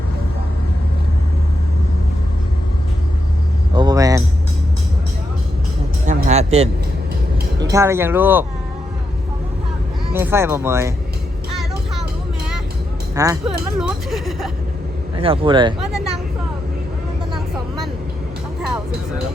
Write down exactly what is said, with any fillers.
โอเปอร์แมนย่ำหาเต้นกินข้าวหรือยังลูกมีไฟบ่เมยอ่าลูกเท้ารู้ไหมฮะผื่นมันรุดไม่ชอบพูดเลยว่าจะนั่งสอบมันจะนั่งสมมันต้องเท้าสุด